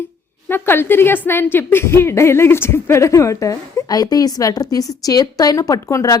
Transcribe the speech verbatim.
నాకు కళ్ళు తిరిగేస్తున్నాయని చెప్పి డైలాగులు చెప్పాడు అనమాట. అయితే ఈ స్వెటర్ తీసి చేత్తో అయినా పట్టుకొని రా